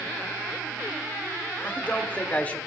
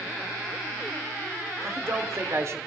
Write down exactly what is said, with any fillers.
I don't think I should